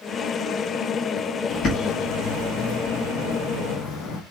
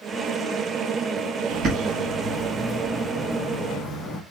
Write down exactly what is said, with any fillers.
(no speech)